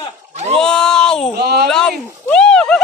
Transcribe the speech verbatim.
Wow, ulam!